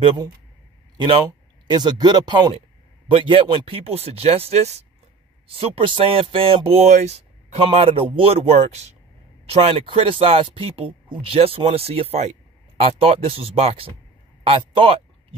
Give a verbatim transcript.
Bivol, you know, is a good opponent. But yet when people suggest this, Super Saiyan fanboys come out of the woodworks trying to criticize people who just want to see a fight. I thought this was boxing. I thought